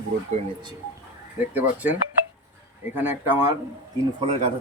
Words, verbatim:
Growth করে নিচ্ছি। দেখতে পাচ্ছেন এখানে একটা আমার তিন ফলের গাছ